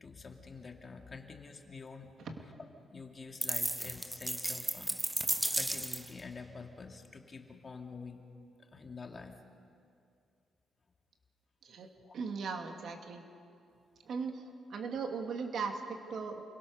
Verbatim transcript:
to something that uh, continues beyond you gives life a sense of uh, continuity and a purpose to keep upon moving in the life. Yeah, yeah, exactly. And another overlooked aspect uh,